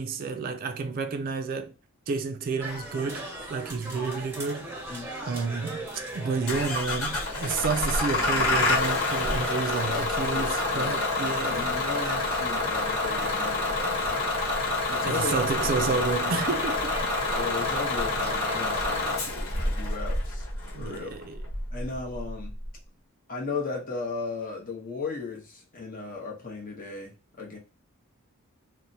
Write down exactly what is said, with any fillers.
He said, like, I can recognize that Jason Tatum is good, like he's really, really good. Um, but yeah, man, it sucks to see a player go down from injuries like Achilles. But yeah, the Celtics so so good. And um, um, I know that the uh, the Warriors and uh, are playing today again.